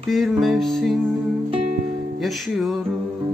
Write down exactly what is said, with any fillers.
Bir mevsim yaşıyoruz.